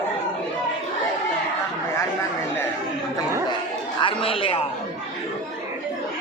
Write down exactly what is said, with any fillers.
யாருமே இல்லையா?